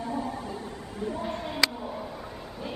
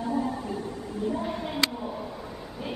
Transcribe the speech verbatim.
まもなくにばん線を